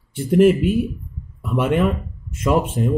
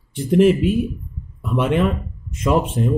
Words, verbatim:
जितने भी हमारे यहाँ शॉप्स हैं वो